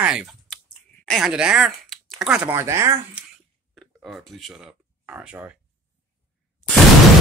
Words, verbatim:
Hey, hey, Hunter there. I got the boys there. Alright, please shut up. Alright, sorry.